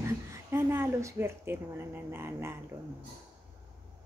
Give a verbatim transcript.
Nanalo, swerte naman ang nanalo.